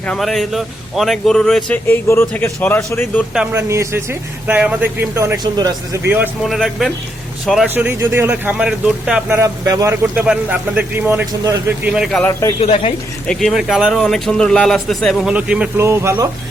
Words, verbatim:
খামারে হলো অনেক গরু রয়েছে, এই গরু থেকে সরাসরি দুধটা আমরা নিয়ে এসেছি, তাই আমাদের ক্রিমটা অনেক সুন্দর আসতেছে। ভিউয়ার্স মনে রাখবেন, সরাসরি যদি হলো খামারের দুধটা আপনারা ব্যবহার করতে পারেন, আপনাদের ক্রিম অনেক সুন্দর আসবে। ক্রিমের কালারটা একটু দেখাই, এই ক্রিমের কালারও অনেক সুন্দর লাল আসতেছে এবং হলো ক্রিমের ফ্লোও ভালো।